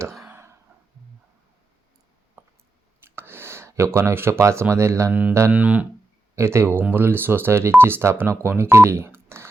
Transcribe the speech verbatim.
एकोणावीसशे पाचमध्ये लंडन येथे होम रूल सोसायटीची स्थापना कोणी केली?